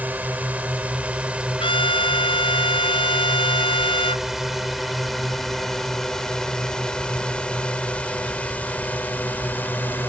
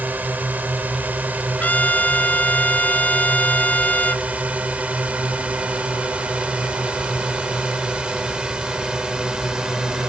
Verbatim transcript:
(no speech)